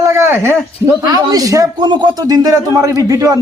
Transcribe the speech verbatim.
লাগা হ্যাঁ আমি শেভ কোন কত দিন ধরে তোমার এই ভিডিও